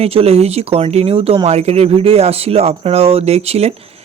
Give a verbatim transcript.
চলে এসেছি কন্টিনিউ। তো মার্কেটের ভিডিও আসছিল, আপনারাও দেখছিলেন।